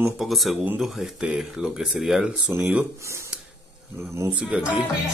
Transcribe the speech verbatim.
unos pocos segundos este, lo que sería el sonido, la música aquí.